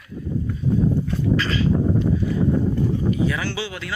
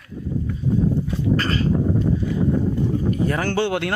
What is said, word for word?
இறங்கும்போது பார்த்தீங்கன்னா